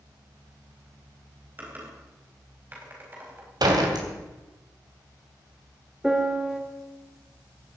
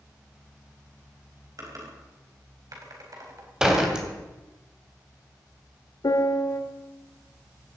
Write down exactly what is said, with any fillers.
(no speech)